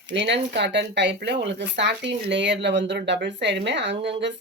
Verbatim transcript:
Linen cotton டைப்ல உங்களுக்கு சாட்டின் லேயர்ல வந்துடும். டபுள் சைடுமே அங்கங்க